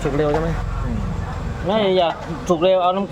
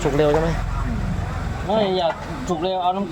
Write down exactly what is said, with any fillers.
สุกเร็วใช่ไหมไม่อยากสุกเร็วเอาน้ำ